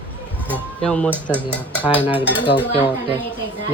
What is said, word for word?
કેવો મસ્ત છે ખાય નાગરિક કેવો કે